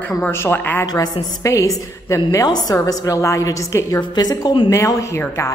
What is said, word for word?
commercial address and space, the mail service would allow you to just get your physical mail here, guys.